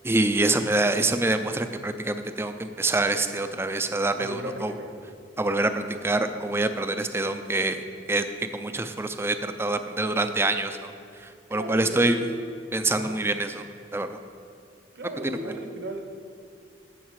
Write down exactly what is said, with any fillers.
Y eso me da, eso me demuestra que prácticamente tengo que empezar este, otra vez a darle duro o a volver a practicar o voy a perder este don que, que, que con mucho esfuerzo he tratado de aprender durante años, ¿no? Por lo cual estoy pensando muy bien eso, la verdad. Claro que tiene pena.